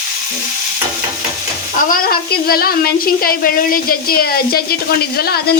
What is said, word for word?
ಅವಾಗ ಹಾಕಿದ್ವಲ್ಲ ಮೆಣಸಿನ್ಕಾಯಿ ಬೆಳ್ಳುಳ್ಳಿ ಜಜ್ಜಿ ಜಜ್ಜಿ ಇಟ್ಕೊಂಡಿದ್ವಲ್ಲ ಅದನ್ನ